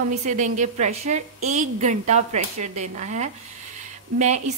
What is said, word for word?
हम इसे देंगे प्रेशर, एक घंटा प्रेशर देना है। मैं इस